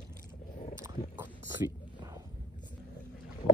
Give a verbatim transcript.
こっち